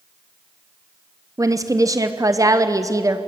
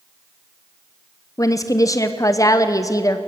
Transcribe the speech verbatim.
when this condition of causality is either